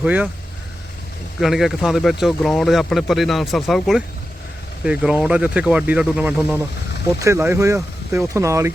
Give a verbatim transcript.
ਹੋਏ ਆ ਜਾਣੀ ਕਿ ਇੱਕ ਥਾਂ ਦੇ ਵਿੱਚ ਗਰਾਊਂਡ ਆਪਣੇ ਪਰੇ ਨਾਨਕਸਰ ਸਾਹਿਬ ਕੋਲੇ, ਤੇ ਗਰਾਊਂਡ ਆ ਜਿੱਥੇ ਕਬੱਡੀ ਦਾ ਟੂਰਨਾਮੈਂਟ ਹੁੰਦਾ ਹੁੰਦਾ, ਉੱਥੇ ਲਾਏ ਹੋਏ ਆ। ਤੇ ਉੱਥੋਂ ਨਾਲ ਹੀ